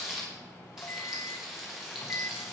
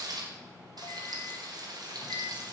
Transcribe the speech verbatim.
(no speech)